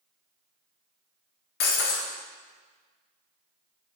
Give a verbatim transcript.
(no speech)